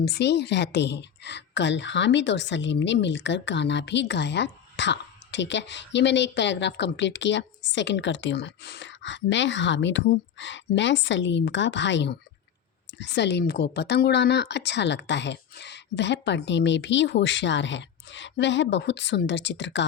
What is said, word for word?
से रहते हैं। कल हामिद और सलीम ने मिलकर गाना भी गाया था। ठीक है, ये मैंने एक पैराग्राफ कंप्लीट किया। सेकंड करती हूँ मैं मैं हामिद हूँ, मैं सलीम का भाई हूँ। सलीम को पतंग उड़ाना अच्छा लगता है। वह पढ़ने में भी होशियार है। वह बहुत सुंदर चित्रकार